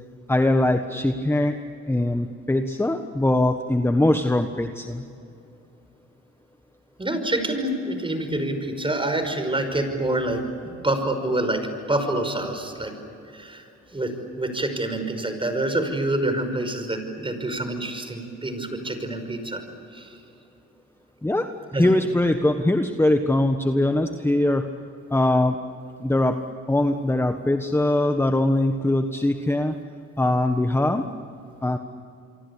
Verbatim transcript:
I like chicken and pizza, but in the mushroom pizza. Yeah, chicken you can, you can eat pizza. I actually like it more like buffalo with like buffalo sauce, like with with chicken and things like that. There's a few different places that, that do some interesting things with chicken and pizza. Yeah, here is pretty com- here is pretty common. To be honest, here uh, there are only there are pizzas that only include chicken and the ham, and